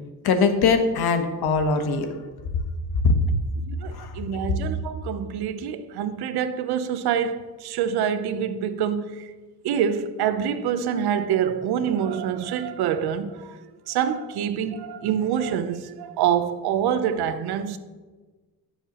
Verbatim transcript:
connected and all are real. You know, imagine how completely unpredictable society, society would become if every person had their own emotional switch pattern, some keeping emotions off all the time and